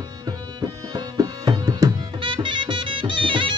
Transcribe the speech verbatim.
(no speech)